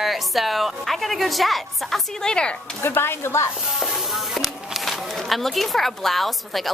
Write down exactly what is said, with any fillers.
So I gotta go jet. So I'll see you later. Goodbye and good luck. I'm looking for a blouse with like a